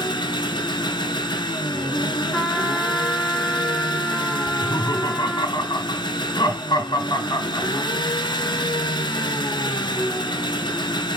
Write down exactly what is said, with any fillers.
(no speech)